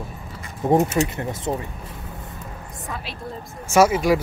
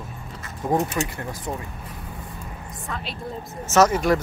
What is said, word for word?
როგორ უფრო იქნება სწორი? საყიდლებზე. საყიდლებზე